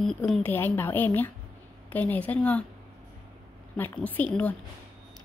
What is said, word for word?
ưng thì anh báo em nhé. Cây này rất ngon, mặt cũng xịn luôn.